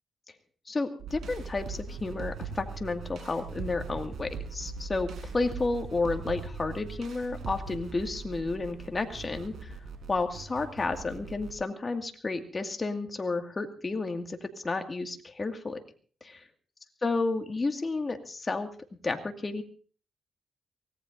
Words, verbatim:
So, different types of humor affect mental health in their own ways. So, playful or lighthearted humor often boosts mood and connection, while sarcasm can sometimes create distance or hurt feelings if it's not used carefully. So, using self deprecating